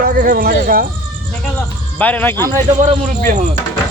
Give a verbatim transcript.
বাইরে নাকি আমরা তো বড় মুরব্বি হন